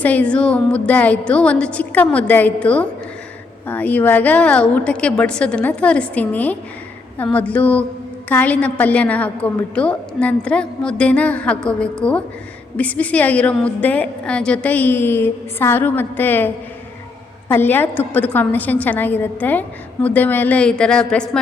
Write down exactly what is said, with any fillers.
Size ಮುದ್ದೆ ಆಯಿತು, ಒಂದು ಚಿಕ್ಕ ಮುದ್ದೆ ಆಯಿತು. ಇವಾಗ ಊಟಕ್ಕೆ ಬಡಿಸೋದನ್ನು ತೋರಿಸ್ತೀನಿ. ಮೊದಲು ಕಾಳಿನ ಪಲ್ಯನ ಹಾಕ್ಕೊಂಬಿಟ್ಟು ನಂತರ ಮುದ್ದೆನ ಹಾಕ್ಕೋಬೇಕು. ಬಿಸಿ ಬಿಸಿಯಾಗಿರೋ ಮುದ್ದೆ ಜೊತೆ ಈ ಸಾರು ಮತ್ತು ಪಲ್ಯ ತುಪ್ಪದ ಕಾಂಬಿನೇಷನ್ ಚೆನ್ನಾಗಿರುತ್ತೆ. ಮುದ್ದೆ ಮೇಲೆ ಈ ಥರ ಪ್ರೆಸ್ ಮಾಡಿ